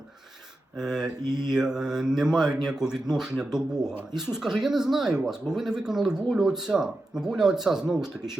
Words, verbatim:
і не мають ніякого відношення до Бога. Ісус каже, я не знаю вас, бо ви не виконали волю Отця. Воля Отця, знову ж таки,